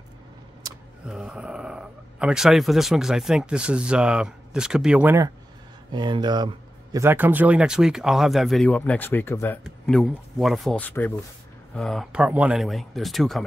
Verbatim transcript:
Uh, I'm excited for this one because I think this is uh, this could be a winner. And um, if that comes early next week, I'll have that video up next week of that new waterfall spray booth. Uh, part one anyway. There's two coming.